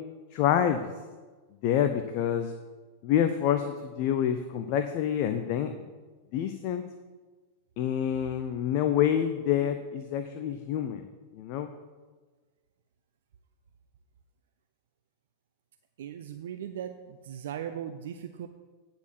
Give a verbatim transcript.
thrives there because we are forced to deal with complexity and then distance in a way that is actually human, you know? Is really that desirable, difficult